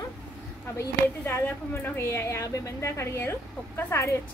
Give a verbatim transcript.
అబ్బా ఇదైతే దాదాపు మనం యాభై మంది దాకా అడిగారు, ఒక్కసారి వచ్చి